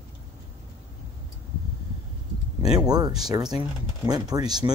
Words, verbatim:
I mean, it works. Everything went pretty smooth.